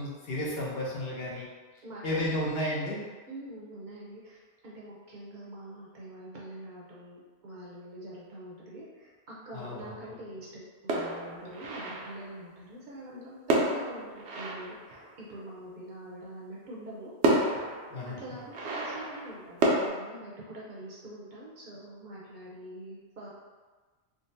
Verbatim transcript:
Serious సంభాషణలు గాని, ఏవైనా మాట్లాడుకున్నాం. ఉన్నాయండి? హ్మ్. ఉన్నాయండి. అంటే ముఖ్యంగా మా అత్తయ్య వాళ్ళ పెళ్లి రావటం, వాళ్ళు వీళ్ళు జరుగుతా ఉంటది. అక్క అవును. నాకంటే ఏజ్డ్ వాళ్ళందరూ నార్మల్‌గానే ఉంటారు. సరే అదంతా ఫ్రెండ్లీగా ఉంటుందండి. ఇప్పుడు మా వదిన, ఆవిడ అన్నట్టు ఉండము. అవునండి. అట్లాగా కలిసిపోతూ ఉంటాం. నార్మల్‌గా బయట కూడా కలుస్తూ ఉంటాం. సో, మాట్లాడి ఫ